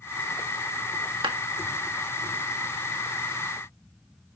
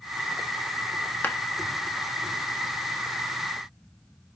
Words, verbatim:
(no speech)